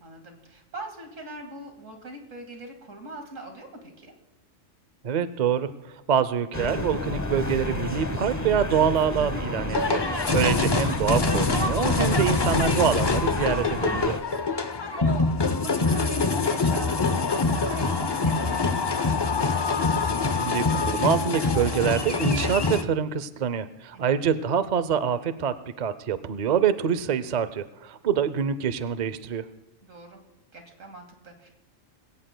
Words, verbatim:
Anladım. Bazı ülkeler bu volkanik bölgeleri koruma altına alıyor mu peki? Evet doğru. Bazı ülkeler volkanik bölgeleri milli park veya doğal alan ilan ediyor. Böylece hem doğa korunuyor hem de insanlar bu alanları ziyaret edebiliyor. Şimdi koruma altındaki bölgelerde inşaat ve tarım kısıtlanıyor. Ayrıca daha fazla afet tatbikatı yapılıyor ve turist sayısı artıyor. Bu da günlük yaşamı değiştiriyor. Doğru. Gerçekten mantıklı.